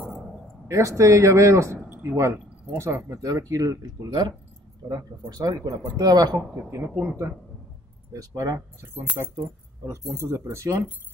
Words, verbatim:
Este llavero igual, vamos a meter aquí el, el pulgar para reforzar, y con la parte de abajo que tiene punta es para hacer contacto a los puntos de presión